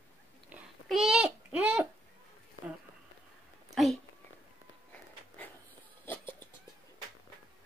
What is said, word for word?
Ay.